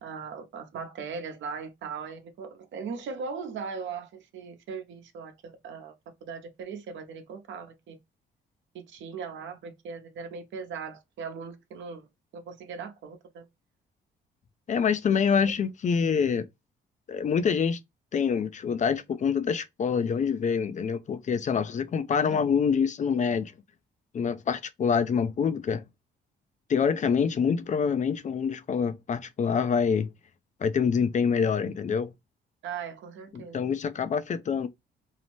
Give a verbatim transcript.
a- as matérias lá e tal. Aí me co- ele não chegou a usar, eu acho, esse serviço lá que a faculdade oferecia, mas ele contava que, que tinha lá, porque às vezes era meio pesado. Tinha alunos que não, não conseguia dar conta, né? É, mas também eu acho que é, muita gente tem dificuldade por conta da escola, de onde veio, entendeu? Porque, sei lá, se você compara um aluno de ensino médio, uma particular de uma pública, teoricamente, muito provavelmente, um aluno de escola particular vai, vai ter um desempenho melhor, entendeu? Ah, é, com certeza. Então, isso acaba afetando.